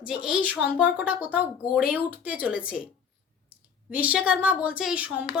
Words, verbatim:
যে এই সম্পর্কটা কোথাও গড়ে উঠতে চলেছে। বিশ্বকর্মা বলছে এই সম্পর্ক